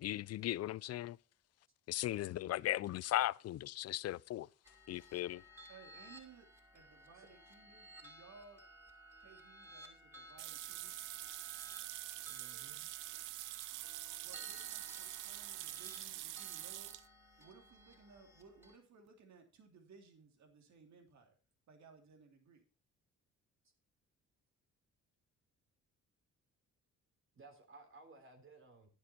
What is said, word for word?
You- If you get what I'm saying, it seems as though like that would be five kingdoms instead of four. You feel me? Hey, ain't it a, a divided kingdom? Do y'all take heed that it's a divided kingdom? Well, isn't it explaining the division between Rome? What if we're looking at what, what if we're looking at two divisions of the same empire, like Alexander the Greek? That's I, I would have that um